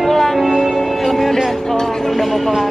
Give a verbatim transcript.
pulang, filmnya udah kelar, udah mau kelar.